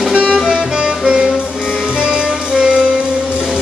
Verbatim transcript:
(no speech)